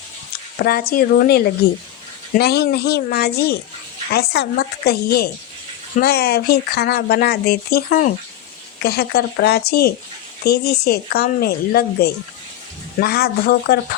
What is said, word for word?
प्राची रोने लगी। नहीं नहीं माँ जी, ऐसा मत कहिए, मैं अभी खाना बना देती हूँ, कहकर प्राची तेजी से काम में लग गई। नहा धोकर